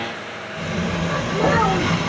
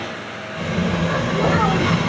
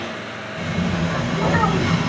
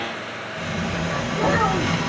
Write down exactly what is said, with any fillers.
(no speech)